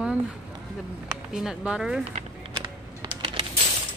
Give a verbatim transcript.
The peanut butter.